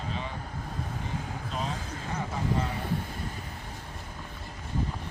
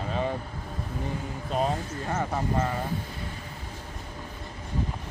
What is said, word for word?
หนึ่งสองสี่ห้าทำมา